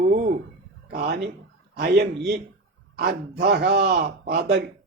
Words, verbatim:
కానీ అయం ఈ అర్ధ పదవి